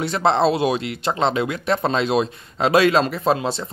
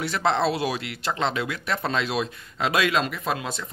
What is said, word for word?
Reset Backout rồi thì chắc là đều biết test phần này rồi. À, đây là một cái phần mà sẽ